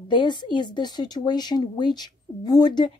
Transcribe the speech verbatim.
This is the situation which would